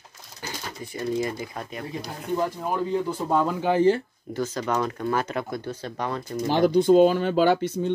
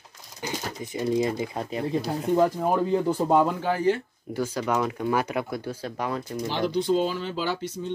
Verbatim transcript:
चलिए दिखाते हैं। देखिए फैंसी वॉच में और भी है, दो सौ बावन का है ये, दो सौ बावन का मात्र आपको दो सौ बावन का मात्र दो सौ बावन में बड़ा पीस मिल